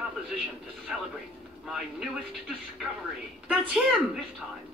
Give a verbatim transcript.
Opposition to celebrate my newest discovery. That's him! This time,